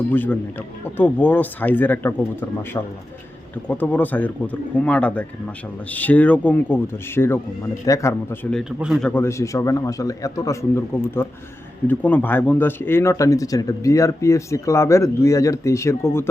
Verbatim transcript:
বুঝবেন না এটা কত বড় সাইজের একটা কবুতর। মাশাআল্লাহ, এটা কত বড় সাইজের কবুতর, খোমাটা দেখেন মাশাআল্লাহ, সেই রকম কবুতর, সেই রকম মানে দেখার মতো। আসলে এটার প্রশংসা করলে শেষ হবে না। মাশাআল্লাহ, এতটা সুন্দর কবুতর। যদি কোনো ভাই বন্ধু আজকে এই নটটা নিতে চান, এটা বিআরপিএফসি ক্লাবের দুই হাজার তেইশের কবুতর।